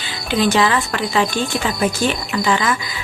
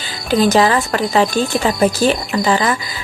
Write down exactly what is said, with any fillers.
Dengan cara seperti tadi, kita bagi antara